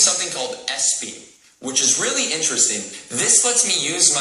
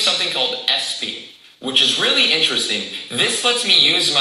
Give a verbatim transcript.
something called S P, which is really interesting. This lets me use my